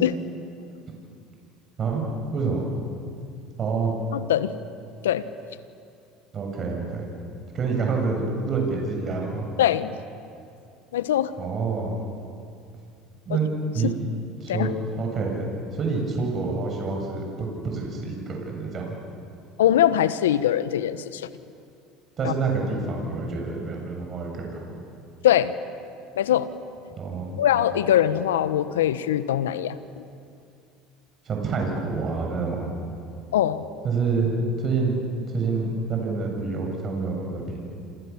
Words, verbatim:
啊？为什么？哦要等，对，OK OK，跟你刚刚的论点是一样的吗？对，没错，哦，那我是你说 怎样？OK，所以你出国的话，希望是不不只是一个人的这样，哦我没有排斥一个人这件事情。但是那个地方你会觉得两个人的话会更好。对，没错。如果哦，要一个人的话，我可以去东南亚。像泰国啊那种，哦，但是最近最近那边的旅游比较没有那么的便宜。